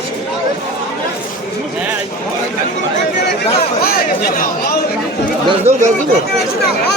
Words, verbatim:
গজ দেবো গজ দেবো